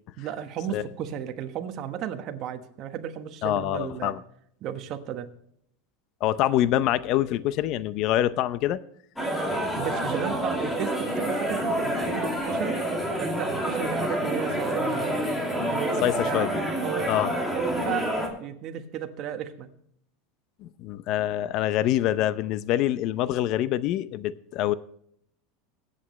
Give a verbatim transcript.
لا الحمص في بس الكشري، لكن الحمص عامة أنا بحبه عادي، أنا بحب الحمص اه الشامي اللي هو اه ال- فاهم. بيبقى بالشطة ده. هو طعمه يبان معاك قوي في الكشري يعني، بيغير الطعم كده. مش بيبان طعم التيست، تحس كده أنت لما تيجي تاكل كشري تحس لا الكشري ده محتاج اللي هو صيصة سنة كده، صيصه شويه. اه. يتندخ كده بطريقة رخمة. آه، انا غريبه ده بالنسبه لي، المضغه الغريبه دي بت او